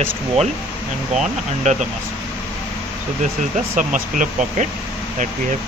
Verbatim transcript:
chest wall and gone under the muscle. So this is the submuscular pocket that we have